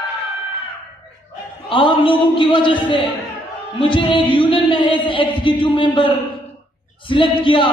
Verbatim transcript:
आप लोगों की वजह से मुझे एक यूनियन में एज एग्जीक्यूटिव मेंबर सिलेक्ट किया।